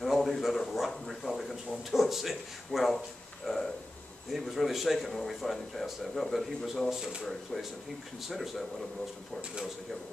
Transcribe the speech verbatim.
and all these other rotten Republicans won't do it. See? Well, uh, he was really shaken when we finally passed that bill, but he was also very pleased, and he considers that one of the most important bills he ever